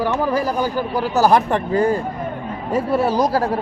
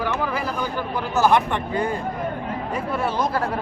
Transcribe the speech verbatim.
আমার ভাইলা কালেকশন করে তাহলে হাট থাকবে এই করে লোক এটা করে